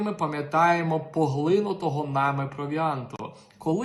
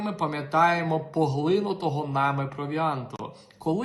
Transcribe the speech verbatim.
Ми пам'ятаємо поглинутого нами провіанту. Коли